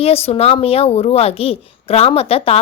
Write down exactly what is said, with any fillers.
சுனாமியா உருவாகி கிராமத்தை